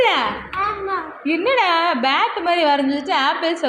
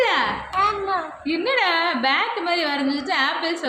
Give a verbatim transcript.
என்னடா பேட் மாதிரி வரைஞ்சிட்டு ஆப்பிள்